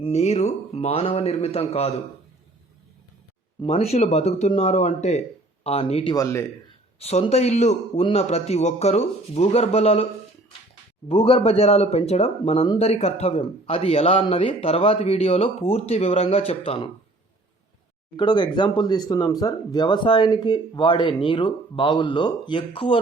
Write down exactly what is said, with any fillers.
నీరు మానవ నిర్మితం కాదు. మనుషులు బతుకుతున్నారు అంటే ఆ నీటి వల్లే. సొంత ఇల్లు ఉన్న ప్రతి ఒక్కరూ భూగర్భాలు భూగర్భ జలాలు పెంచడం మనందరి కర్తవ్యం. అది ఎలా అన్నది తర్వాతి వీడియోలో పూర్తి వివరంగా చెప్తాను. ఇక్కడ ఒక ఎగ్జాంపుల్ తీసుకున్నాం సార్. వ్యవసాయానికి వాడే నీరు బావుల్లో ఎక్కువ